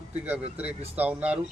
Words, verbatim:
పూర్తిగా వ్యతిరేకిస్తూ ఉన్నారు.